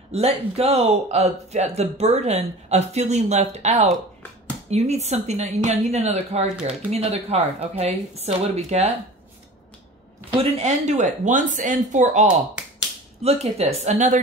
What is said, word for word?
Let go of the burden of feeling left out. You need something, you need another card here. Give me another card, okay? So what do we get? Put an end to it once and for all. Look at this. Another